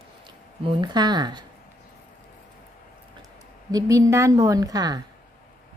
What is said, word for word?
หมุนค่ะริบบิ้นด้านบนค่ะ